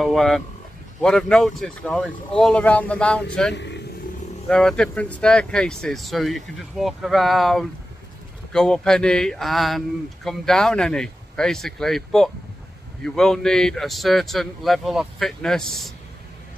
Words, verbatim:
So, uh, what I've noticed though is all around the mountain there are different staircases, so you can just walk around, go up any and come down any basically, but you will need a certain level of fitness